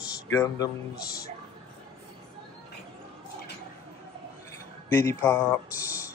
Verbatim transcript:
Gundams, Bitty Pops.